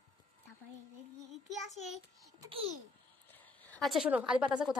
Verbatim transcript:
তারপরে কি আছে এটা কি? আচ্ছা শোনো, আরিফ বাতাসা কোথায়?